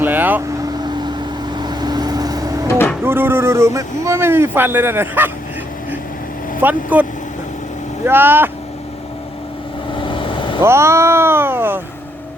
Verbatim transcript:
แล้วโอ้ดูดูดูดูดูไม่ไม่ไม่มีฟันเลยนะเนี่ยฟันกุดยาโอ้